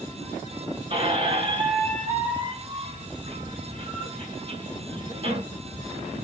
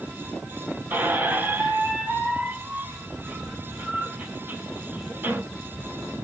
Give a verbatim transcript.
(no speech)